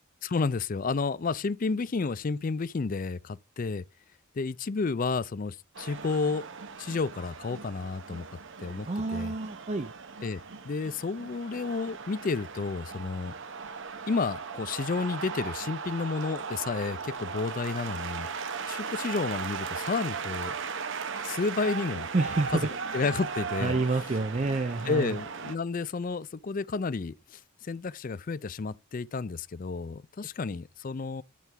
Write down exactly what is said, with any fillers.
そうなんですよ。あの、ま、新品部品は新品部品で買って、で、一部はその、し中古市場から買おうかなともかって思ってて。ああ、はい。ええ。で、それを見てると、その、今こう市場に出てる新品のものでさえ結構膨大なのに、中古市場まで見るとさらにこう、数倍にも数が膨れ上がっていあて。りますよね、はい。ええ、なんでその、そこでかなり選択肢が増えてしまっていたんですけど、確かにその